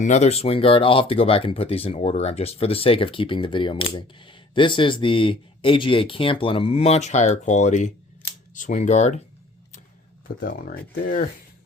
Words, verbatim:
Another swing guard. I'll have to go back and put these in order. I'm just, for the sake of keeping the video moving. This is the A G A Camplin, a much higher quality swing guard. Put that one right there.